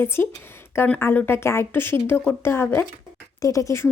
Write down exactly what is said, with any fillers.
দিয়েছি কারণ আলুটাকে আরেকটু সিদ্ধ করতে হবে। তো এটাকে